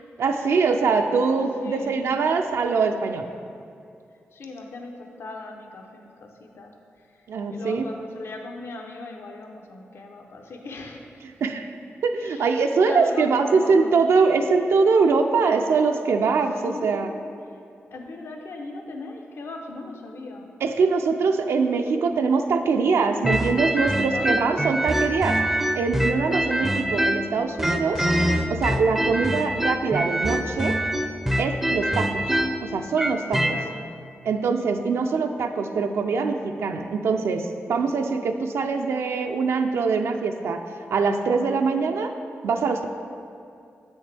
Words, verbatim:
Ah, sí, o sea, tú desayunabas a lo español. Sí, me hacía mis tostadas, mi café, mis cositas. Ah, y luego ¿sí? cuando salía con mis amigos igual íbamos a un kebab, así. Ay, eso de los kebabs es en todo, es en toda Europa, eso de los kebabs, o sea. Es verdad que allí no tenéis kebabs, no lo sabía. Es que nosotros en México tenemos taquerías, ¿me entiendes? Nuestros kebabs son taquerías. En, no nada más en México, en Estados Unidos, o sea, la comida rápida de noche es los tacos, o sea, son los tacos. Entonces, y no solo tacos, pero comida mexicana. Entonces, vamos a decir que tú sales de un antro, de una fiesta, a las tres de la mañana, vas a los